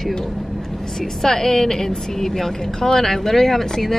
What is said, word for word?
to see Sutton and see Bianca and Colin. I literally haven't seen them